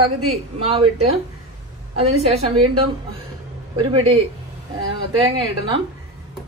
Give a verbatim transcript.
പകുതി മാവിട്ട് അതിനുശേഷം വീണ്ടും ഒരു പിടി തേങ്ങ ഇടണം.